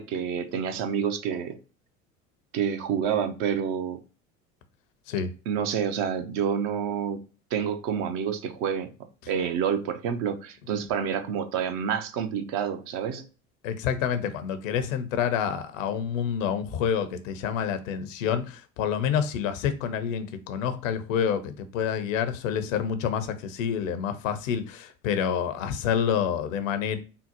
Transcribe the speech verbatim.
que tenías amigos que, que jugaban, pero Sí. no sé, o sea, yo no tengo como amigos que jueguen eh, LOL, por ejemplo. Entonces para mí era como todavía más complicado, ¿sabes? Exactamente, cuando querés entrar a, a un mundo, a un juego que te llama la atención, por lo menos si lo haces con alguien que conozca el juego, que te pueda guiar, suele ser mucho más accesible, más fácil, pero hacerlo de manera